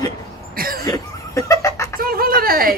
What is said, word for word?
It's on holiday.